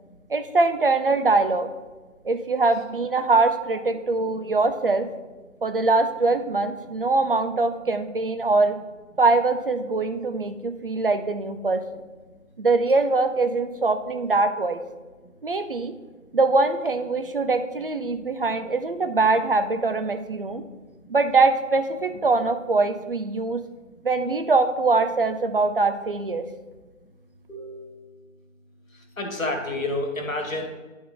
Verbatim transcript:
It's the internal dialogue. If you have been a harsh critic to yourself for the last twelve months, no amount of campaign or fireworks is going to make you feel like the new person. The real work is in softening that voice. Maybe the one thing we should actually leave behind isn't a bad habit or a messy room, but that specific tone of voice we use when we talk to ourselves about our failures. Exactly, you know, imagine